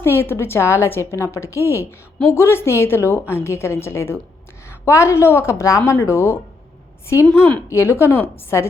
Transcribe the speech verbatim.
స్నేహితుడు చాలా చెప్పినప్పటికీ ముగ్గురు స్నేహితులు అంగీకరించలేదు. వారిలో ఒక బ్రాహ్మణుడు సింహం ఎలుకను సరి